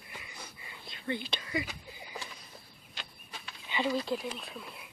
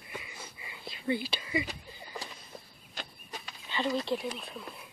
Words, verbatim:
You retard. How do we get in from here?